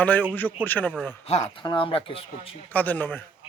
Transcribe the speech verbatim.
থানায় অভিযোগ করছেন আপনারা? হ্যাঁ, থানা আমরা কেস করছি। কাদের নামে?